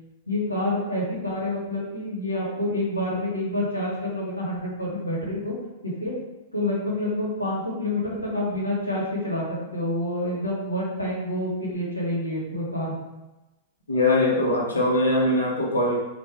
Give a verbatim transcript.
ये कार ऐसी कार है मतलब कि ये आपको एक बार में एक बार चार्ज कर लोगे ना हंड्रेड परसेंट बैटरी को इसके, तो लगभग लगभग पाँच सौ किलोमीटर तक आप बिना चार्ज के चला सकते हो, वो एकदम वन टाइम वो के लिए चलेगी ये कार। यार ये तो अच्छा हो गया यार, मैंने आपको कॉल